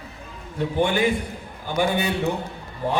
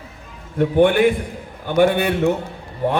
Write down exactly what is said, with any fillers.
police అమరవీరులు